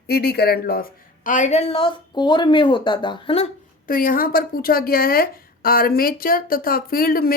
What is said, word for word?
Eddy current loss. Iron loss core में होता था, है ना। तो यहाँ पर पूछा गया है आर्मेचर तथा फील्ड में